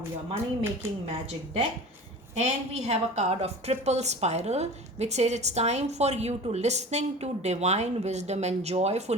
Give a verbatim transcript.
your money making magic deck, and we have a card of triple spiral which says it's time for you to listening to divine wisdom and joyful